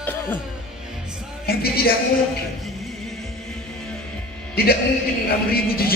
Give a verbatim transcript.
Tapi tidak mungkin. Tidak mungkin enam ribu tujuh